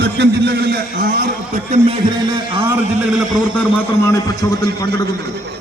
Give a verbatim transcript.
തെക്കൻ ജില്ലകളിലെ ആറ് തെക്കൻ മേഖലയിലെ ആറ് ജില്ലകളിലെ പ്രവർത്തകർ മാത്രമാണ് ഈ പ്രക്ഷോഭത്തിൽ പങ്കെടുക്കുന്നത്.